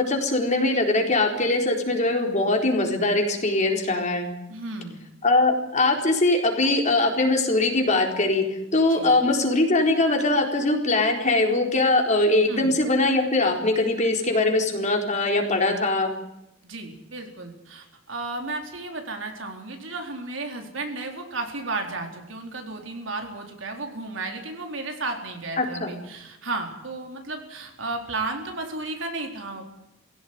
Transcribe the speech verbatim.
मतलब सुनने में ही लग रहा है कि आपके लिए सच में जो है वो बहुत ही मज़ेदार एक्सपीरियंस रहा है। हुँ। अ, आप जैसे अभी अ, आपने मसूरी की बात करी, तो जी। अ, मसूरी जाने का मतलब आपका जो प्लान है वो क्या अ, एकदम हुँ। से बना या फिर आपने कहीं पे इसके बारे में सुना था या पढ़ा था? जी, बिल्कुल। अ, मैं आपसे ये बताना चाहूँगी जो जो हम मेरे हस्बैंड हैं वो काफ़ी बार जा चुके हैं, उनका दो तीन बार हो चुका है, वो घूम आए, लेकिन वो मेरे साथ नहीं गए थे अच्छा। अभी। हाँ, तो मतलब अ, प्लान तो मसूरी का नहीं था